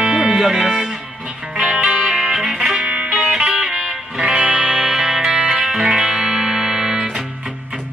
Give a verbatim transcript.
これ右側です。